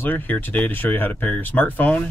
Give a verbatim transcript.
Here today to show you how to pair your smartphone